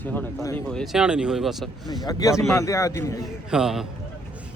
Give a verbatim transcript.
ਸਿਆਣੇ ਤਾਂ ਨਹੀਂ ਹੋਏ ਸਿਆਣੇ ਨਹੀਂ ਹੋਏ ਬਸ ਨਹੀਂ ਅੱਗੇ ਅਸੀਂ ਮੰਨਦੇ ਆ ਅੱਜ ਨਹੀਂ ਆਈ ਹਾਂ